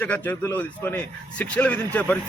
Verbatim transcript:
చేతిలో తీసుకొని శిక్షలు విధించే పరిస్థితి